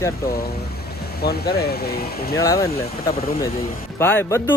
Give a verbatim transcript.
તો ફોન કરે ભાઈ મેળ આવે ને ફટાફટ રૂમે જઈએ ભાઈ બધું